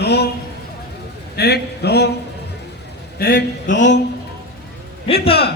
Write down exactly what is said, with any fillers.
दो एक दो एक दो इथं